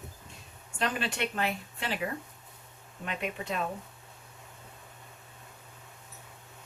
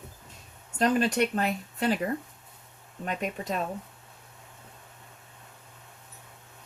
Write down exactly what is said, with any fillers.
So I'm going to take my vinegar, my paper towel,